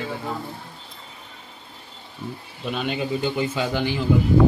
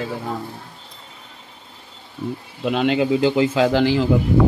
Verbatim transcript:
हाँ, बनाने का वीडियो कोई फ़ायदा नहीं होगा।